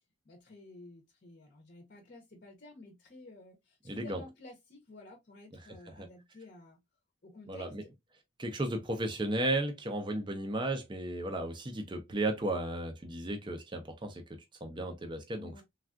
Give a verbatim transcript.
Bah, très très alors je dirais pas classe, c'est pas le terme, mais très, heu, suffisamment Élégante. classique, voilà, pour être, heu, adapté à au Voilà, contexte. mais quelque chose de professionnel, qui renvoie une bonne image, mais voilà, aussi qui te plaît à toi, hein. Tu disais que ce qui est important, c'est que tu te sentes bien dans tes baskets, donc f Ouais.